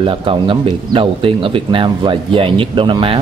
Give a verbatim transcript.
là cầu ngắm biển đầu tiên ở Việt Nam và dài nhất Đông Nam Á.